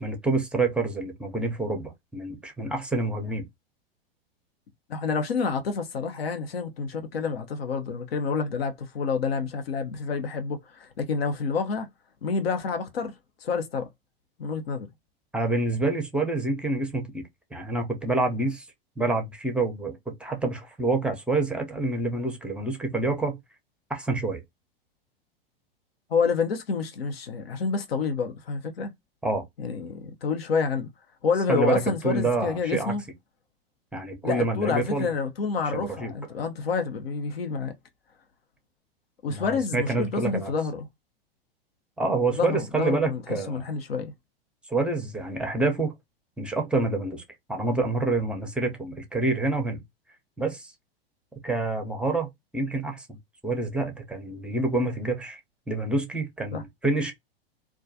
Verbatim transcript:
من التوب سترايكرز اللي موجودين في اوروبا، من مش من احسن المهاجمين. احنا لو شلنا العاطفه الصراحه، يعني عشان كنت من شويه بتكلم العاطفه برضه، انا بتكلم اقول لك ده لاعب طفوله وده لاعب مش عارف لاعب في فريق بحبه، لكن لو في الواقع مين بيعرف يلعب اكتر؟ سواريز طبعا من وجهه نظري. انا بالنسبه لي سواريز يمكن جسمه تقيل، يعني انا كنت بلعب بيس، بلعب فيفا، وكنت حتى بشوف في الواقع سواريز اتقل من ليفاندوسكي. ليفاندوسكي كلياقه احسن شويه. هو ليفاندوسكي مش مش عشان بس طويل برضه، فاهم الفكره؟ اه يعني طويل شويه عنه. هو بس خلي هو بالك اصلا الطول سواريز كده ده كده شيء جسمه. عكسي، يعني لا كل ما الطول اللعيب على فكره، يطول لو طول مع مش هيبقى الرفع رشيق. تبقى انت فايت تبقى بي- بيفيد معاك. انا وسواريز سمعت ناس مشكلته بتقول اصلا لك كانت في العكس. ظهره. اه هو ظهره سواريز خلي ظهره كان بالك، تحسه منحني شويه. سواريز يعني اهدافه مش اكتر من ليفاندوسكي على مدى مر مسيرتهم الكارير هنا وهنا، بس كمهاره يمكن احسن. سواريز لا، ده كان بيجيب جوان ما تتجابش. ليفاندوسكي صح. كان فينش